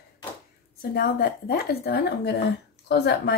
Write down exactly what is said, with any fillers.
So now that that is done, I'm gonna close up my